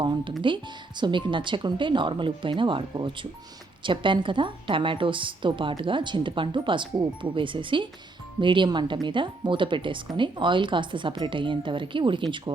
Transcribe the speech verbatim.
బాగుంటుంది. సో మీకు నచ్చకుంటే నార్మల్ ఉప్పు అయినా వాడుకోవచ్చు. చెప్పాను కదా, టమాటోస్తో పాటుగా చింతపండు, పసుపు, ఉప్పు వేసేసి మీడియం మంట మీద మూత పెట్టేసుకొని ఆయిల్ కాస్త సపరేట్ అయ్యేంత వరకు ఉడికించుకోవాలి.